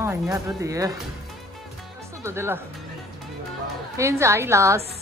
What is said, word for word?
Magnato di questo della Enza ai las